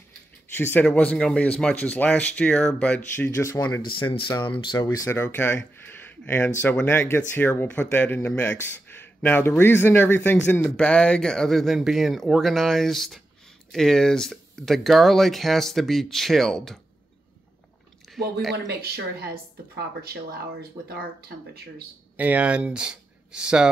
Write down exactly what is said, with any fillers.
She said it wasn't going to be as much as last year, but she just wanted to send some. So we said, okay. And so when that gets here, we'll put that in the mix. Now, the reason everything's in the bag, other than being organized, is the garlic has to be chilled. Well, we want to make sure it has the proper chill hours with our temperatures. And so